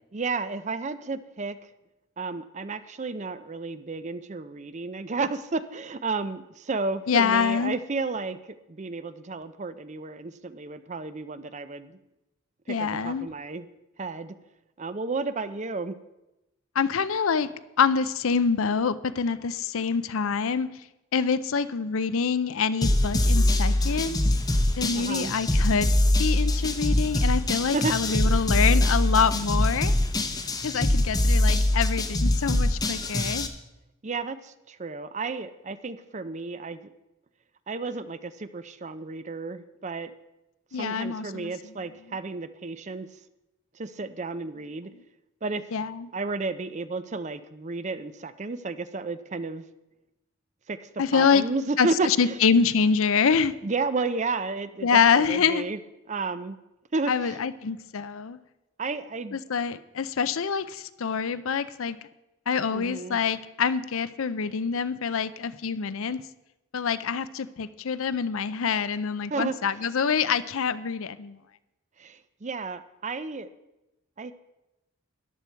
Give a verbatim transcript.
Yeah, if I had to pick, um, I'm actually not really big into reading, I guess. Um, so for me, Yeah. I feel like being able to teleport anywhere instantly would probably be one that I would pick on the top Yeah. of my head. Uh, well, what about you? I'm kinda, like, on the same boat, but then at the same time, if it's, like, reading any book in seconds, then maybe Uh-huh. I could be into reading, and I feel like I would be able to learn a lot more, 'cause I could get through, like, everything so much quicker. Yeah, that's true. I I think for me, I I wasn't like a super strong reader, but Yeah, I'm sometimes for also me the it's same like way. having the patience to sit down and read. But if Yeah. I were to be able to like read it in seconds, I guess that would kind of fix the I feel like problems. that's such a game changer. Yeah, well, yeah, it, it definitely would Yeah. be. Um, I would I think so. I I It's like especially, like, storybooks, like, I always, mhm. like I'm good for reading them for, like, a few minutes, but, like, I have to picture them in my head, and then, like, once that goes away, I can't read it anymore. Yeah, I I